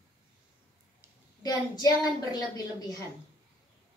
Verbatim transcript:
Dan jangan berlebih-lebihan.